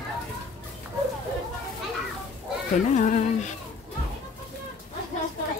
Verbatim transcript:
Ito na.